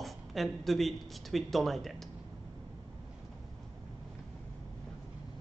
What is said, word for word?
and to be to be donated.